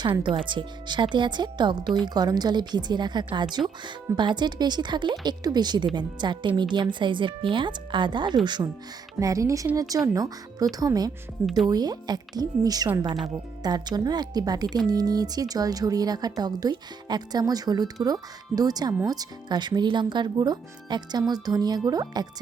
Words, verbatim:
শান্ত আছে। সাথে আছে টক দই, গরম জলে ভিজিয়ে রাখা কাজু। বাজেট বেশি থাকলে একটু বেশি দেবেন। চারটে মিডিয়াম সাইজের পেঁয়াজ, আদা, রসুন। ম্যারিনেশনের জন্য প্রথমে দইয়ে একটি মিশ্রণ বানাবো। তার জন্য একটি বাটিতে নিয়ে নিয়েছি জল ঝরিয়ে রাখা টক দই, এক চামচ হলুদ গুঁড়ো, দু চামচ কাশ্মীরি লঙ্কার গুঁড়ো, এক চামচ ধনিয়া গুঁড়ো, এক